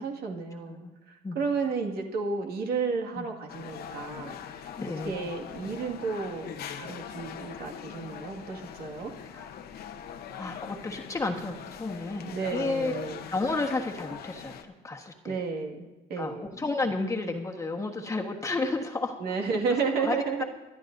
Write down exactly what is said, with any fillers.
하셨네요. 음. 그러면은 인제 또 일을 음. 하러 가시니까 네. 어떻게 일은 또 잘 준비가 되셨나요? 어떠셨어요? 아 그것도 쉽지가 않더라고요 처음에. 그게 네. 영어를 사실 잘 못했어요 저 갔을 때. 네. 그러니까 예. 엄청난 용기를 낸 거죠 영어도 잘 못하면서. 네. 가서 뭐 하겠다